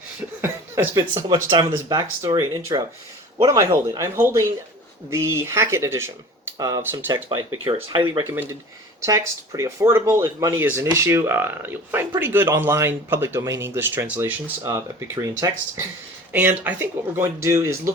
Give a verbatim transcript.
I spent so much time on this backstory and intro. What am I holding? I'm holding the Hackett edition of some text by Epicurus. Highly recommended text, pretty affordable. If money is an issue, uh, you'll find pretty good online public domain English translations of Epicurean text. And I think what we're going to do is look